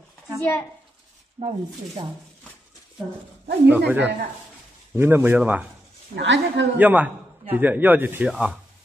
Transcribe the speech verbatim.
直接把我们吃掉。走，那云南来了。云南没有了吗？要吗？姐姐要就提啊。